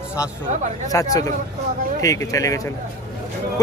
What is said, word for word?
सात सौ सात सौ तक, ठीक है चलेगा। चलो